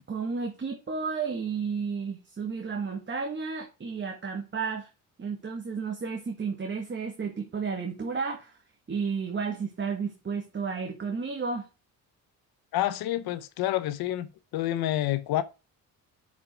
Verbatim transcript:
con un equipo y subir la montaña y acampar. Entonces no sé si te interesa este tipo de aventura, y igual si estás dispuesto a ir conmigo. Ah, sí, pues claro que sí. Tú dime cuándo.